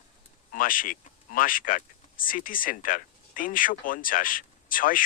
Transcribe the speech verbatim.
মাসিক Muscat city centre তিনশো পঞ্চাশ ছয়শো